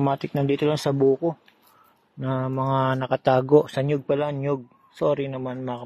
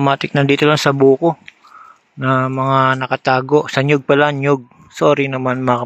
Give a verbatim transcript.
Matik nandito lang sa buko na mga nakatago sa nyug pala, nyug. Sorry naman mga